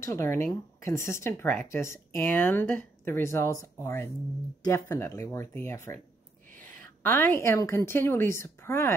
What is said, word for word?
to learning, consistent practice, and the results are definitely worth the effort. I am continually surprised